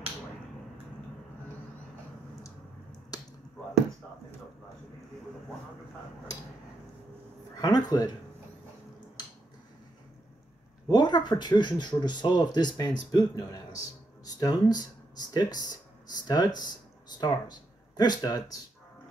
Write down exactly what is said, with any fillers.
Chronoclid. What are protrusions for the sole of this band's boot known as? Stones, sticks, studs, stars. They're studs.